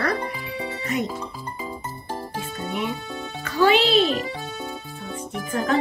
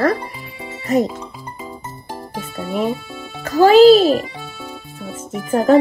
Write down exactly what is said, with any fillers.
はい。ですかね。かわいい。実はガン